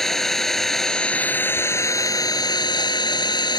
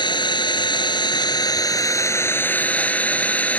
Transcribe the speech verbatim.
(no speech)